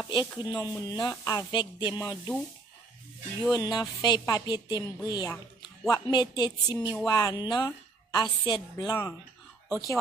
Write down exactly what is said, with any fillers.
écrit non moun nan avec des mandou yo nan feuille papier timbré. Ou mette ti miroir nan assiette blanc. OK.